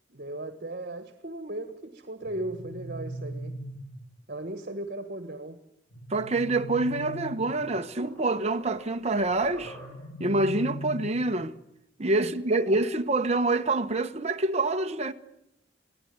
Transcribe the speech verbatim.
Daí eu até, tipo, meio que descontraiu, foi legal isso aí. Ela nem sabia o que era podrão. Só que aí depois vem a vergonha, né? Se um podrão tá trinta reais, imagine o podrinho, né? E esse, esse podrão aí tá no preço do McDonald's, né?